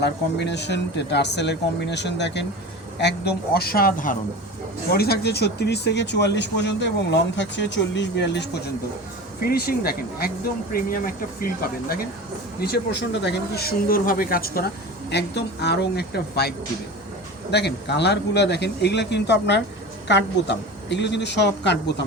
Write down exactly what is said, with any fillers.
Colour combination, টার্সেলের combination দেখেন একদম অসাধারণ। বডি থাকছে ছত্রিশ থেকে চুয়াল্লিশ পর্যন্ত এবং লং থাকছে চল্লিশ বিয়াল্লিশ পর্যন্ত। ফিনিশিং দেখেন একদম প্রিমিয়াম একটা ফিল পাবেন। দেখেন নিচের পোর্শনটা দেখেন কি সুন্দরভাবে কাজ করা, একদম আরং একটা ভাইব দিবে। দেখেন কালারগুলো দেখেন, এগুলো কিন্তু আপনার কাঠ বোতাম, এগুলো কিন্তু সব কাঠ বোতাম।